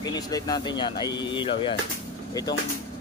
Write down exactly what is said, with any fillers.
finish light natin yan ay iilaw yan. Itong